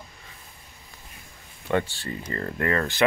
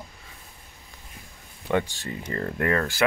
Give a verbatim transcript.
let's see here. They are